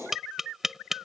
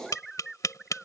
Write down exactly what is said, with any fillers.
(no speech)